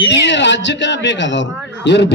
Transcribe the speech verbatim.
ಇಡೀ ರಾಜ್ಯಕ್ಕೆ ಬೇಕಾದವ್ರು ಇವ್ರು